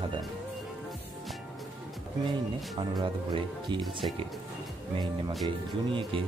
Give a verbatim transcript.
හදන්නේ. මේ ඉන්නේ අනුරාධපුරේ කීල්ස් එකේ. මේ ඉන්නේ මගේ යුනි එකේ